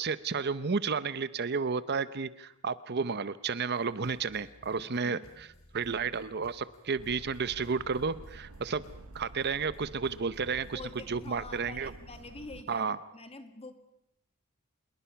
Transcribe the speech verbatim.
से अच्छा जो मुंह चलाने के लिए चाहिए वो होता है कि आप वो मंगा लो, चने मंगा लो, भुने चने, और उसमें थोड़ी लाई डाल दो और सबके बीच में डिस्ट्रीब्यूट कर दो और सब खाते रहेंगे और कुछ ना कुछ बोलते रहेंगे, कुछ ना बोलते कुछ जोक रहेंगे, मारते रहेंगे। मैंने मैंने भी यही किया। हाँ। मैंने वो